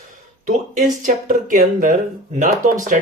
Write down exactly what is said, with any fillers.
तो इस चैप्टर के अंदर ना तो हम